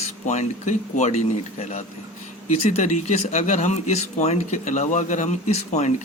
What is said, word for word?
Point के coordinate कहलाते हैं। इसी तरीके से अगर हम इस पॉइंट के अलावा अगर हम इस पॉइंट